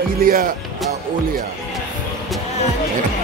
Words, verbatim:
Ilya Aulia.